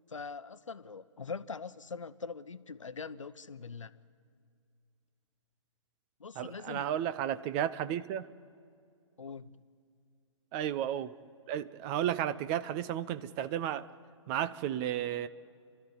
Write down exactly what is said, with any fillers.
فاصلا الحفلات بتاع راس السنه الطلبه دي بتبقى جامده اقسم بالله. بصوا هب- انا لازم. هقول لك على اتجاهات حديثه. قول. ايوه او هقول لك على اتجاهات حديثه ممكن تستخدمها معاك في ال-